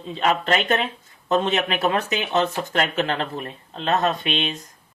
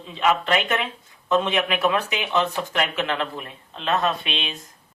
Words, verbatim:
आप ट्राई करें और मुझे अपने कमेंट्स दें और सब्सक्राइब करना ना भूलें। अल्लाह हाफिज़।